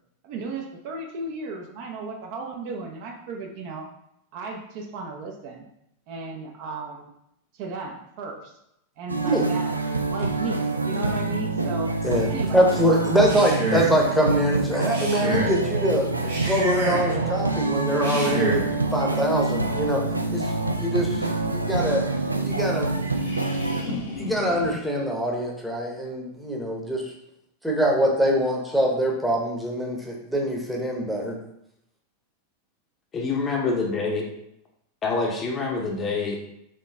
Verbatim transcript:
I've been doing this for thirty-two years and I know what the hell I'm doing and I prove it, you know, I just want to listen and um, to them first and let them like me, you know what I mean? So yeah, anyway. Absolutely. That's like sure. that's like coming in and saying, hey man, sure. get you to twelve hundred dollars a copy when they're already sure. five thousand. You know, it's, you just you gotta you gotta you gotta understand the audience, right? And you know, just figure out what they want, solve their problems, and then fit, then you fit in better. And you remember the day, Alex, you remember the day